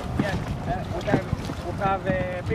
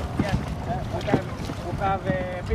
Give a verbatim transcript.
Yes, uh, we have, we have uh,